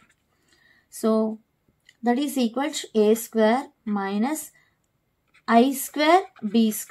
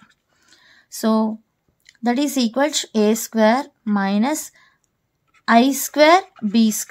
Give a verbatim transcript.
So that is equal to a square minus I square b square.